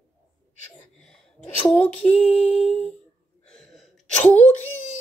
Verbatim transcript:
Çok iyi. Çok iyi.